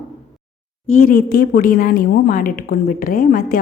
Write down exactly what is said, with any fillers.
ಈ ರೀತಿ ಪುಡಿನ ನೀವು ಮಾಡಿಟ್ಕೊಂಡ್ಬಿಟ್ರೆ ಮತ್ತೆ